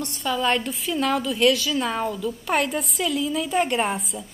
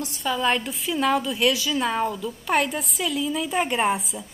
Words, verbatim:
Vamos falar do final do Reginaldo, o pai da Celina e da Graça.